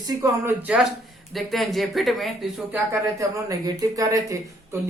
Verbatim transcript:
इसी को हम लोग जस्ट देखते हैं जेफिट में, तो इसको क्या कर रहे थे हम लोग नेगेटिव कर रहे थे, तो